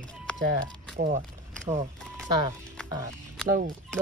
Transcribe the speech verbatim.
cha po thô sa à lâu